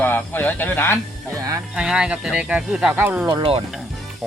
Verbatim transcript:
ก็ไม่ได้จะเลื่อนนานง่ายๆกับแต่เด็กก็คือสาวเข้าหล่น